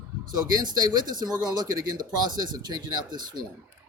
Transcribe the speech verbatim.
So again, stay with us, and we're going to look at, again, the process of changing out this swarm.